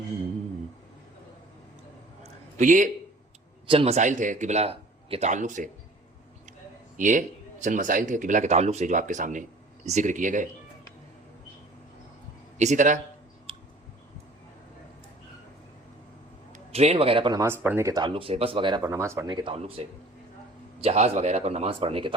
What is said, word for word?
तो ये चंद मसाइल थे किबला के ताल्लुक़ से, ये चंद मसाइल थे किबला के ताल्लुक़ से जो आपके सामने ज़िक्र किए गए। इसी तरह ट्रेन वगैरह पर नमाज़ पढ़ने के ताल्लुक़ से, बस वगैरह पर नमाज़ पढ़ने के ताल्लुक़ से, जहाज़ वगैरह पर नमाज़ पढ़ने के